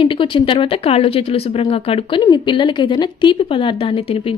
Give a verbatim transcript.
ఇంటికి వచ్చిన తర్వాత కాళ్ళు చేతులు శుభ్రంగా కడుక్కొని మీ పిల్లలకి ఏదైనా తీపి పదార్థాన్ని తినిపించండి.